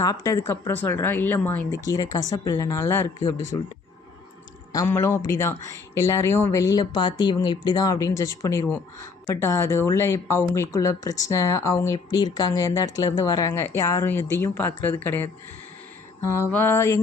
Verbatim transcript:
சாப்பிட்டதுக்கப்புறம் சொல்கிறா, இல்லைம்மா இந்த கீரை கசப்பில்லை, நல்லா இருக்குது அப்படி சொல்லிட்டு. நம்மளும் அப்படி தான் எல்லாரையும் வெளியில் பார்த்து இவங்க இப்படி தான் அப்படின்னு ஜட்ஜ் பண்ணிடுவோம். பட் அது உள்ள அவங்களுக்குள்ள பிரச்சனை, அவங்க எப்படி இருக்காங்க, எந்த இடத்துலேருந்து வராங்க, யாரும் எதையும் பார்க்குறது கிடையாது. அவள் எங்